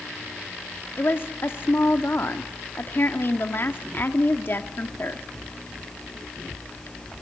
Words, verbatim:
It was a small dog, apparently in the last agony of death from thirst.